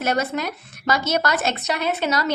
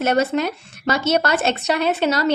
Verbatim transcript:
Syllabus में। बाकी ये पाँच एक्स्ट्रा है, इसके नाम